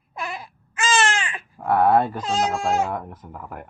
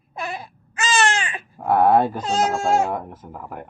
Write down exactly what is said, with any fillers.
Ay, gusto na nakatayo. Gusto na nakatayo.